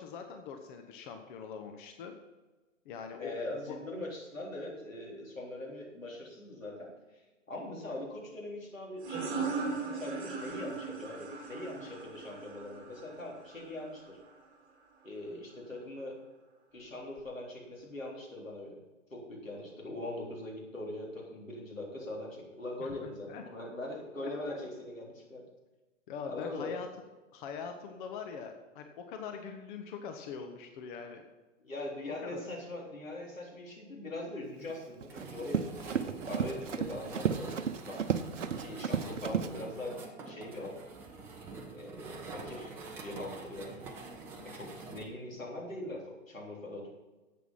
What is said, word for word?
zaten dört senedir şampiyon olamamıştı. Yani o E, Aziz o Yıldırım açısından da evet, e, son dönemi başarısızdı zaten. Ama mesela Ali Koç dönemi için abi şey, mesela Ali Koç neyi yanlış yapıyor? Hani neyi yanlış yapıyordu şampiyon olamıyor? Mesela tamam şey bir yanlıştır. E, işte takımı Şanlıurfa'dan çekmesi bir yanlıştır bana göre. Çok büyük yanlıştır. U on dokuzda gitti oraya takım birinci dakika sağdan çekti. Ulan gol yedin zaten. Ben, ben gol yemeden çekseydin yanlış yaptım. ya ben Anladın mı? hayatım hayatımda var ya hani o kadar güldüğüm çok az şey olmuştur yani. Ya O dünyanın en kadar. saçma, dünyanın en saçma işiydi. Biraz da üzücü aslında. Orayı kahve de anlatmadım. Ki Şanlıurfa biraz da şey bir alan. E, fakir bir alan. Yani çok zengin insanlar değiller Şanlıurfa'da oturup.